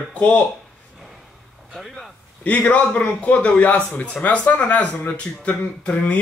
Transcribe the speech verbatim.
ko... igra odbranu ko da je u jaslicama. Ja stvarno ne znam, znači trenirao